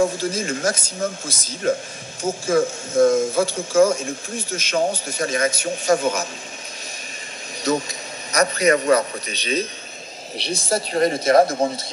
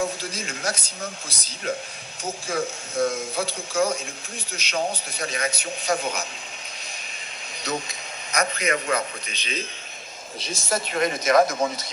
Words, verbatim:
On va vous donner le maximum possible pour que euh, votre corps ait le plus de chances de faire les réactions favorables. Donc, après avoir protégé, j'ai saturé le terrain de bons nutriments.